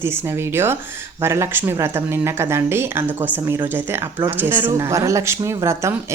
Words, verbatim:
తీసిన వీడియో వరలక్ష్మి వ్రతం నిన్న కదండి, అందుకోసం ఈరోజు అయితే అప్లోడ్ చేస్తున్నాను. వరలక్ష్మి వ్రతం